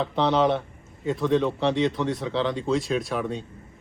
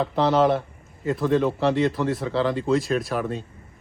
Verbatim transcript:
ਤਾਕਤਾਂ ਨਾਲ ਇੱਥੋਂ ਦੇ ਲੋਕਾਂ ਦੀ ਇੱਥੋਂ ਦੀ ਸਰਕਾਰਾਂ ਦੀ ਕੋਈ ਛੇੜਛਾੜ ਨਹੀਂ।